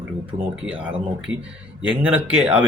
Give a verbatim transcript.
ഒരു ഉപ്പ് നോക്കി ആഴം നോക്കി എങ്ങനെയൊക്കെ ആ